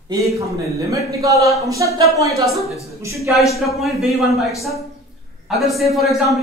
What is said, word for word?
एक हमने लिमिट निकाला, हम त्रे पॉइंट आसान, क्या त्रे पॉइंट बे वन एक्स अगर से फॉर एग्जाम्पल